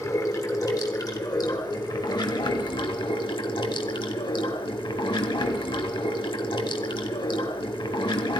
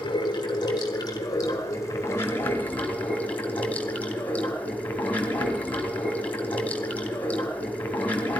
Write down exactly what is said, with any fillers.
(no speech)